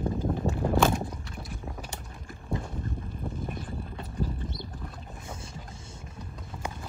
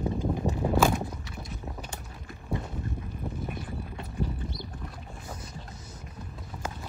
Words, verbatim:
(no speech)